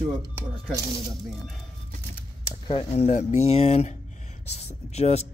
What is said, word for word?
What our cut ended up being. Our cut ended up being just